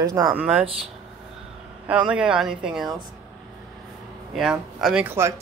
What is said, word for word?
There's not much. I don't think I got anything else. Yeah, I've been collecting